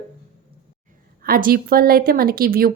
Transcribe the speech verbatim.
ఆ జీప్ వల్ల అయితే మనకి వ్యూ